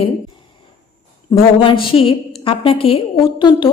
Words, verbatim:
ভগবান শিব আপনাকে অত্যন্ত